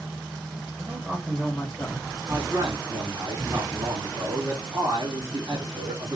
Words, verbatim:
I don't often know myself. I drank one night not long ago that I was the editor of a